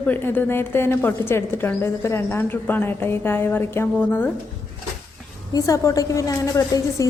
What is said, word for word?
ഇത് നേരത്തെ തന്നെ പൊട്ടിച്ചെടുത്തിട്ടുണ്ട്. ഇതിപ്പോൾ രണ്ടാം ട്രിപ്പാണ് കേട്ടോ ഈ കായ പറിക്കാൻ പോകുന്നത്. ഈ സപ്പോട്ടയ്ക്ക് പിന്നെ അങ്ങനെ പ്രത്യേകിച്ച്